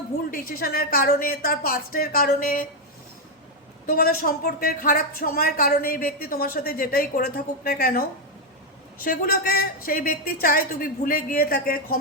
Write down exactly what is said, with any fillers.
ভুল ডিসিশনের কারণে, তার পাস্টের কারণে, তোমাদের সম্পর্কের খারাপ সময়ের কারণে এই ব্যক্তি তোমার সাথে যেটাই করে থাকুক না কেন, সেগুলোকে সেই ব্যক্তি চায় তুমি ভুলে গিয়ে তাকে ক্ষমা